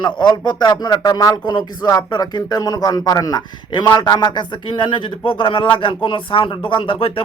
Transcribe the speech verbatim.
অল্পতে আপনার একটা মাল কোনো কিছু আপনারা কিনতে মনে করেন পারেন না, এই মালটা আমার কাছে কিনে নিয়ে যদি প্রোগ্রামে লাগান কোনো সাউন্ডের দোকানদার করতে